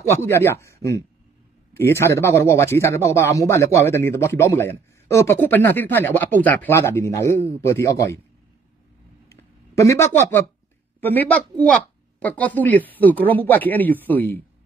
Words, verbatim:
wa hu dia dia um e cha de ba ko wa chi cha de ba ko ba mo ba le kwa we de ni ba ki ba mu la yaเออปะคุปนาที่ท่านเนี่ยว่าปูจ่าพลาดดินี่นะเออเปิดที่เอาก่อยปะมีบ้ากว่าปะปะมีบ้ากว่าปะก็สู้ลิสื่อกรมบุกว่าขี้อันนี้อยู่สื่อ